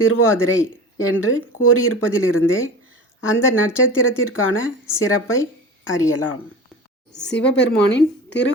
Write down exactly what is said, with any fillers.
திருவாதிரை என்று கூறியிருப்பதிலிருந்தே அந்த நட்சத்திரத்திற்கான சிறப்பை அறியலாம். சிவபெருமானின் திரு